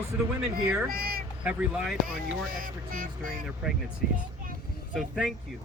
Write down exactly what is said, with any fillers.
Most of the women here have relied on your expertise during their pregnancies. So thank you